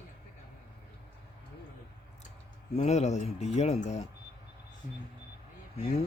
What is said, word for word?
ਮੈਨੂੰ ਤਾਂ ਲੱਗਦਾ ਜੀ ਡੀ ਵਾਲਾ ਹੁੰਦਾ ਹੂੰ